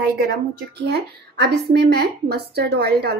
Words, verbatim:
कढ़ाई गरम हो चुकी है। अब इसमें मैं मस्टर्ड ऑयल डालूंगी।